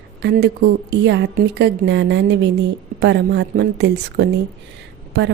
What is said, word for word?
అందుకు ఈ ఆత్మిక జ్ఞానాన్ని విని పరమాత్మను తెలుసుకొని పర